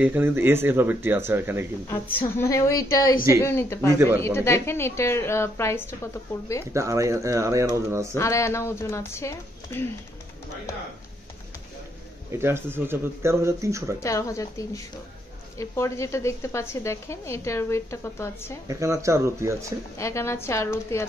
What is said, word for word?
এখানে কিন্তু S A property আছে এখানে কিন্তু আচ্ছা মানে ওইটা হিসেবেও নিতে পারবেন এটা দেখেন এটার প্রাইসটা কত পড়বে এটা আড়াই আড়াই আনা ওজন আছে আড়াই আনা ওজন আছে এটা আসছে হচ্ছে তেরো হাজার তিনশো টাকা তেরো হাজার তিনশো এরপরে যেটা দেখতে পাচ্ছি দেখেন এটার ওয়েটটা কত আছে এক আনা চার রতি আছে এক আনা চার রতি